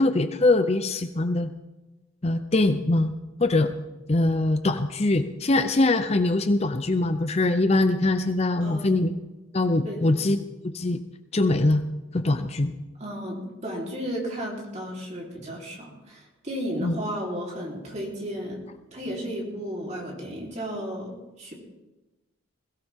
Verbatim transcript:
特别特别喜欢的呃电影吗？或者呃短剧？现在现在很流行短剧嘛，不是？一般你看现在网飞里面要五五对，季五季就没了个短剧。嗯，短剧看的倒是比较少。电影的嗯，话，我很推荐，它也是一部外国电影，叫